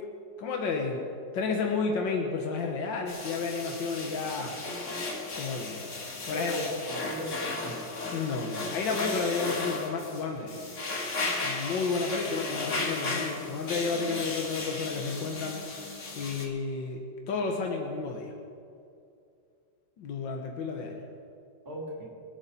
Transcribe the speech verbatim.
¿Cómo te digo? Tienen que ser muy también personajes reales. Ya ve animaciones ya. Como, por ejemplo. No. Hay una película de Max Wonder. Muy buena película. Wonder lleva teniendo personas que se encuentran y todos los años el mismo día. Durante pila de años. Ok.